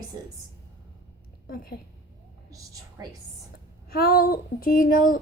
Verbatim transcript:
Traces. Okay. Just trace. How do you know